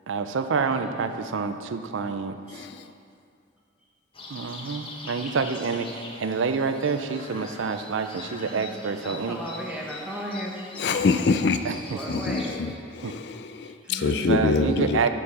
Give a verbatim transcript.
Uh, so far, I only practice on two clients. Mm-hmm. And you talking, and the, and the lady right there, she's a massage license. She's an expert. So any. Come over here, come over here. So she'll be able to.